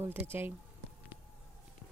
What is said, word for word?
বলতে চাই।